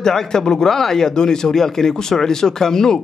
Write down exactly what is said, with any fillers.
dacagta Bulgurana ayaa doonaysa horyaalka inay ku soo celiso Camp Nou